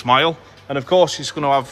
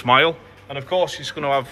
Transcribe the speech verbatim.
Smile. And of course, it's going to have